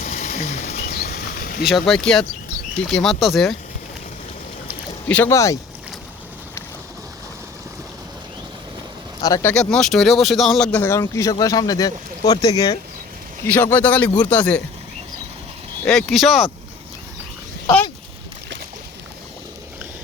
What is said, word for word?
কৃষক ভাই কি কি কি মারতেছে কৃষক ভাই আর একটা ক্ষেত নষ্ট হয়ে অবশ্যই দাম লাগতেছে কারণ কৃষক ভাই সামনে দিয়ে করতে গিয়ে কৃষক ভাই তো খালি ঘুরতেছে এই কৃষক